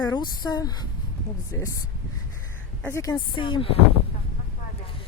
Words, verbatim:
Russe, what's this? As you can see,